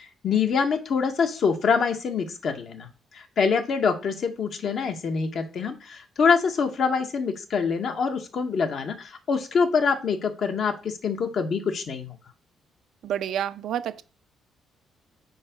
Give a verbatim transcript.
Nivea में थोड़ा-सा Soframycin mix कर लेना। पहले अपने डॉक्टर से पूछ लेना, ऐसे नहीं करते हम। थोड़ा-सा सोफ्रामाइसिन मिक्स कर लेना और उसको लगाना। उसके ऊपर आप मेकअप करना, आपकी स्किन को कभी कुछ नहीं होगा। बढ़िया, बहुत अच्छ